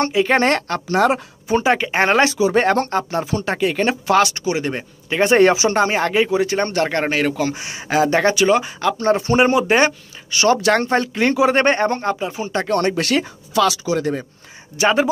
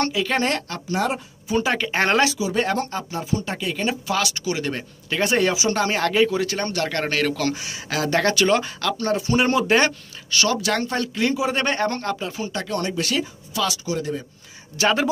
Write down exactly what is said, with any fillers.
এখানে আপনার ফোনটাকে অ্যানালাইজ করবে এবং আপনার ফোনটাকে এখানে ফাস্ট করে দেবে। ঠিক আছে, এই অপশনটা আমি আগেই করেছিলাম, যার কারণে এরকম দেখাচ্ছিল। আপনার ফোনের মধ্যে সব জাঙ্ক ফাইল ক্লিন করে দেবে এবং আপনার ফোনটাকে অনেক বেশি ফাস্ট করে দেবে। যাদের